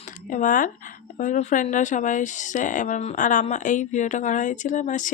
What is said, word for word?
এবার এবার ফ্রেন্ডরা সবাই এসছে এবার আর আমার এই ভিডিওটা করা হয়েছিল মানে